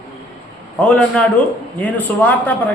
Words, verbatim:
పౌలు అన్నాడు, నేను సువార్త